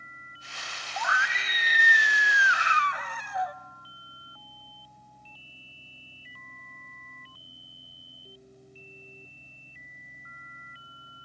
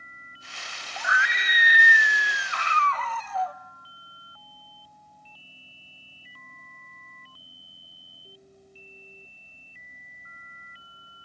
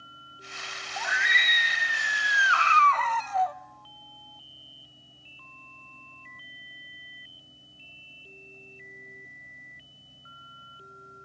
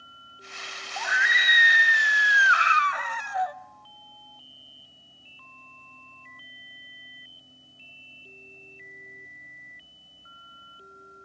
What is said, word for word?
(no speech)